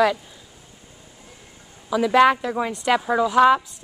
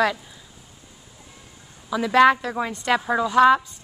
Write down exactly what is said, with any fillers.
Good. On the back, they're going step, hurdle, hop, step.